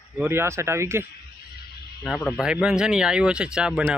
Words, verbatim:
ગોરી આ સાઈડ આવી ગઈ ને આપણો ભાઈબંધ છે ને એ આવ્યો છે ચા બનાવવા